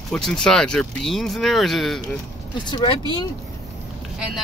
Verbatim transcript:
What's inside? Is there beans in there, or is it? It's a red bean.